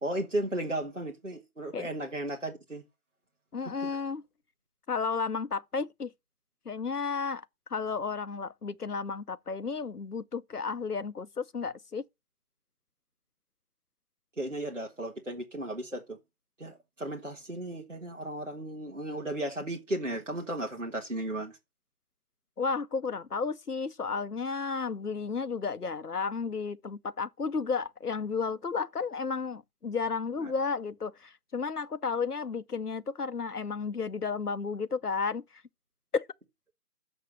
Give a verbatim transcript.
Oh, itu yang paling gampang itu, Pi. Menurutku Kayak enak-enak aja sih. mhm. Kalau lamang tapai, ih, kayaknya kalau orang la bikin lamang tapai ini butuh keahlian khusus nggak sih? Kayaknya ya dah, kalau kita yang bikin mah nggak bisa tuh. Ya, fermentasi nih kayaknya orang-orang yang udah biasa bikin ya. Kamu tahu nggak fermentasinya gimana? Wah, aku kurang tahu sih, soalnya belinya juga jarang. Di tempat aku juga yang jual tuh bahkan emang jarang Nah, juga gitu. Cuman aku tahunya bikinnya itu karena emang dia di dalam bambu gitu kan.